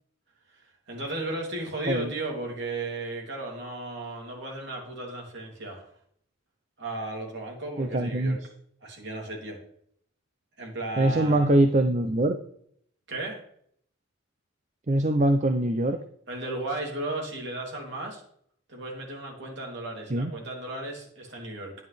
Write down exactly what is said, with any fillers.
Entonces, bro, estoy jodido, Joder. tío, porque, claro, no, no puedo hacerme la puta transferencia al otro banco ¿Y porque es de New York. canciones? Así que no sé, tío. En ¿Tienes un banco plan... ahí en New York? ¿Qué? ¿Tienes un banco en New York? El del Wise, bro, si le das al más, te puedes meter una cuenta en dólares. Y la Sí. cuenta en dólares está en New York.